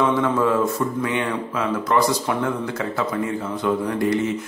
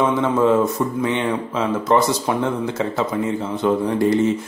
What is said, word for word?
வந்து நம்ம ஃபுட் மே அந்த ப்ராசஸ் பண்ணது வந்து கரெக்டாக பண்ணியிருக்காங்க. ஸோ அது வந்து டெய்லி